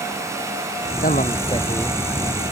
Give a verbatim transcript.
Kita mau